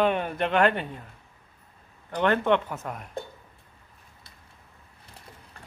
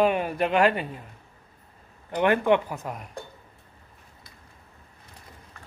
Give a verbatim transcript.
जगह है नहीं है, वही तो आप फंसा है।